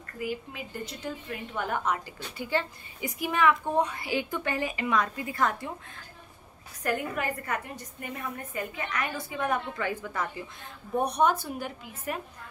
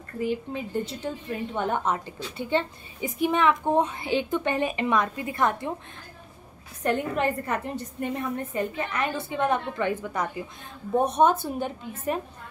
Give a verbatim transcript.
Crepe में digital print वाला article, ठीक है। इसकी मैं आपको एक तो पहले एमआरपी दिखाती हूँ, सेलिंग प्राइस दिखाती हूँ जितने में हमने सेल किया, एंड उसके बाद आपको प्राइस बताती हूँ। बहुत सुंदर पीस है,